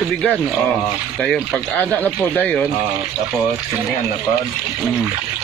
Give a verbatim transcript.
tubigan. Oh. Uh, dayon pag ana na po dayon. Oh, tapos sindihan na pod. Mm.